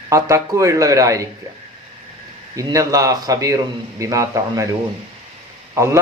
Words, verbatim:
ആ തഖ്വയുള്ളവരായിരിക്കുക. ഇന്നല്ലാഹ ഖബീറുൻ ബിമാ തഅമലൂൻ. അല്ലാഹ്